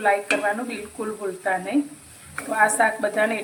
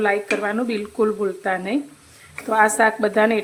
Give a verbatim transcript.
Like કરવાનું બિલકુલ ભૂલતા નહીં. તો આ શાક બધાને